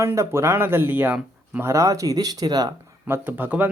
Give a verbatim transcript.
ಬ್ರಹ್ಮಾಂಡ ಪುರಾಣದಲ್ಲಿಯ ಮಹಾರಾಜ ಯುಧಿಷ್ಠಿರ ಮತ್ತು ಭಗವಂತ